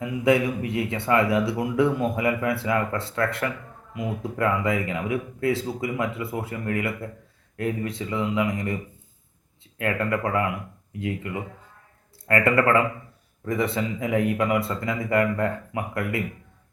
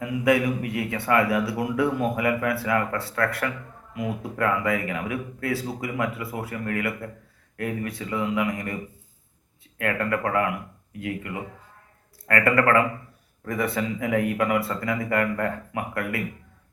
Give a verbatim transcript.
എന്തായാലും വിജയിക്കാൻ സാധ്യത. അതുകൊണ്ട് മോഹൻലാൽ ഫാൻസിന് ഫ്രസ്ട്രേഷൻ മൂത്ത് പ്രാന്തായിരിക്കണം. അവർ ഫേസ്ബുക്കിലും മറ്റുള്ള സോഷ്യൽ മീഡിയയിലൊക്കെ എഴുതി വെച്ചിട്ടുള്ളത് എന്താണെങ്കിൽ ഏട്ടൻ്റെ പടമാണ് വിജയിക്കുള്ളൂ. ഏട്ടൻ്റെ പടം പ്രിയദർശൻ അല്ല ഈ പറഞ്ഞ സത്യനാന്തിക്കാരൻ്റെ മക്കളുടെയും